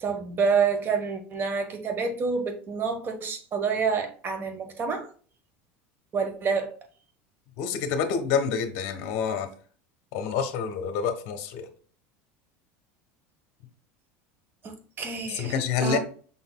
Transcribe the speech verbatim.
طب آه، كان كتاباته بتناقش قضايا عن المجتمع ولا؟ بص، كتاباته جامدة جدا يعني. هو هو من أشهر الأدباء في مصر يعني. بس اوكي. ما كانش طب هلاق